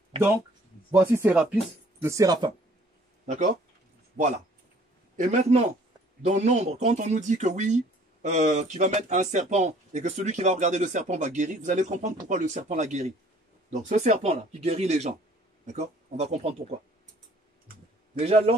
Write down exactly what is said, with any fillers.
Donc, voici Sérapis, le séraphin. D'accord? Voilà. Et maintenant, dans Nombre, quand on nous dit que oui, euh, qu'il va mettre un serpent et que celui qui va regarder le serpent va guérir, vous allez comprendre pourquoi le serpent l'a guéri. Donc, ce serpent-là, qui guérit les gens. D'accord? On va comprendre pourquoi. Déjà,